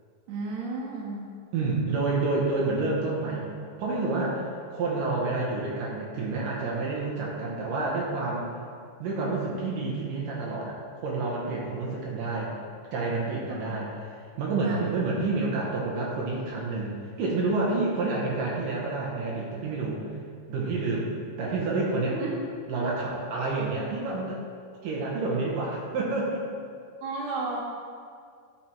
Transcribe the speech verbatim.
อืมอืมโดยโดยโดยเหมือนเริ่มต้นใหม่เพราะพี่รู้สึกว่าคนเราเวลาอยู่ด้วยกันเนี่ยถึงแม้อาจจะไม่ได้รู้จักกันแต่ว่าด้วยความด้วยความรู้สึกที่ดีที่มีให้กันตลอดอ่ะคนเรามันเปลี่ยนความรู้สึกกันได้ใจมันเปลี่ยนกันได้มันก็เหมือนสมมติว่าเหมือนพี่มีโอกาสตกหลุมรักคนนี้อีกครั้งหนึ่งพี่อาจจะไม่รู้ว่าพี่คนนี้อาจจะเป็นแฟนพี่แล้วก็ได้ในอดีตแต่พี่ไม่รู้หรือพี่ลืมแต่พี่รู้สึกเอ้ยคนเนี้ยเรารักเขาอะไรอย่างเงี้ยพี่ว่ามันก็โอเคนะพี่ว่าแบบนี้ดีกว่า อ๋อเหรอ